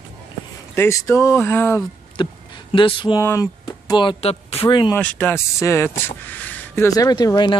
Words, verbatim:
They still have the this one, but uh, pretty much that's it. Because everything right now